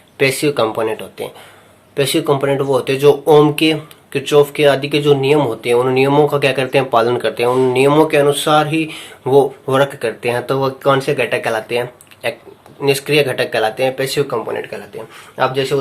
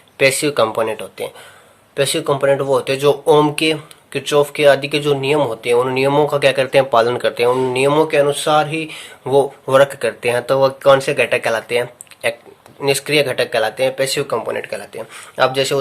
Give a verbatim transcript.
Passive component होते हैं। Passive component वो होते हैं जो ओम के, किरचॉफ के आदि के जो नियम होते हैं उन नियमों का क्या करते हैं, पालन करते हैं, उन नियमों के अनुसार ही वो वर्क करते हैं। तो वो कौन से घटक कहलाते हैं, निष्क्रिय घटक कहलाते हैं, पैसिव कंपोनेंट कहलाते हैं। आप जैसे